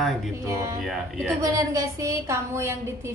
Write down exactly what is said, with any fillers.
gitu. Iya. Ya, ya. Itu benar nggak sih kamu yang di T V